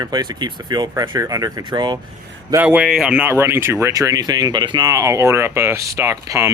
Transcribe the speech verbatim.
in place. It keeps the fuel pressure under control. That way I'm not running too rich or anything, but if not, I'll order up a stock pump